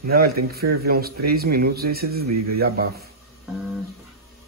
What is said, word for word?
Não, ele tem que ferver uns três minutos e aí você desliga e abafa. Ah.